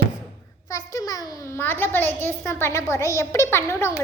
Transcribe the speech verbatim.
First மாதுளம்பழ juice தான் பண்ண போகிறோம். எப்படி பண்ணணும்